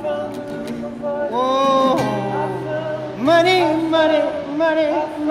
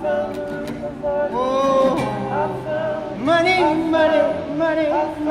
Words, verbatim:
Oh, money, money, money.